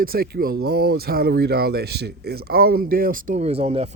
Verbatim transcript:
It take you a long time to read all that shit. It's all them damn stories on that.